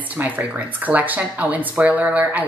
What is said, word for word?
to my fragrance collection. Oh, and spoiler alert, I